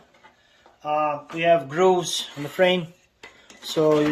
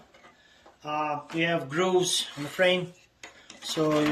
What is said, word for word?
Uh, we have grooves in the frame, so